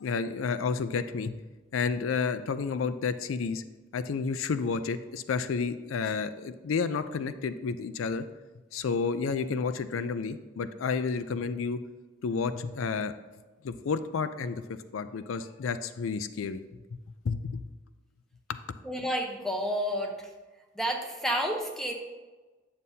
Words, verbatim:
Yeah, uh, also get me. And uh, talking about that series, I think you should watch it. Especially, uh, they are not connected with each other, so yeah, you can watch it randomly. But I will recommend you to watch uh, the fourth part and the fifth part because that's really scary. Oh my god, that sounds scary.